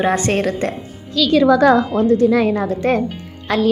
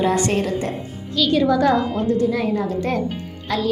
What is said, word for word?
ಆಸೆ ಇರುತ್ತೆ. ಹೀಗಿರುವಾಗ ಒಂದು ದಿನ ಏನಾಗುತ್ತೆ, ಅಲ್ಲಿ